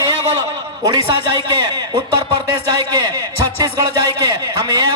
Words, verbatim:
ओडिशा जाए के, उत्तर प्रदेश जाए के, छत्तीसगढ़ जाए के, हम